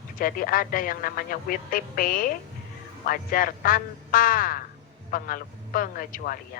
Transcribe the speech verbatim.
Jadi ada yang namanya W T P wajar tanpa pengecualian.